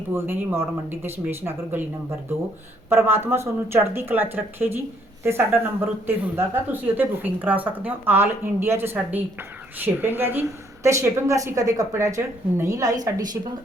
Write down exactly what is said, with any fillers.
ਬੋਲਦੇ ਜੀ ਮੌੜ ਮੰਡੀ ਦਸ਼ਮੇਸ਼ ਨਗਰ ਗਲੀ ਨੰਬਰ दो। परमात्मा ਤੁਹਾਨੂੰ ਚੜ੍ਹਦੀ ਕਲਾ 'ਚ ਰੱਖੇ ਜੀ। ਤੇ ਸਾਡਾ ਨੰਬਰ ਉੱਤੇ ਹੁੰਦਾਗਾ, ਤੁਸੀਂ ਉੱਤੇ ਬੁਕਿੰਗ ਕਰਾ ਸਕਦੇ ਹੋ। ਆਲ ਇੰਡੀਆ 'ਚ ਸਾਡੀ ਸ਼ਿਪਿੰਗ ਹੈ ਜੀ। ਤੇ ਸ਼ਿਪਿੰਗ ਅਸੀਂ ਕਦੇ ਕੱਪੜਿਆਂ 'ਚ ਨਹੀਂ ਲਾਈ, ਸਾਡੀ ਸ਼ਿਪਿੰਗ